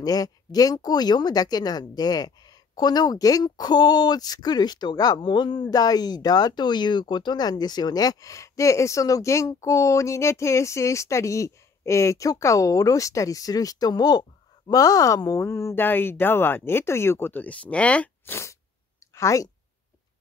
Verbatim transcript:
ね、原稿を読むだけなんで、この原稿を作る人が問題だということなんですよね。で、その原稿にね、訂正したり、えー、許可を下ろしたりする人も、まあ問題だわねということですね。はい。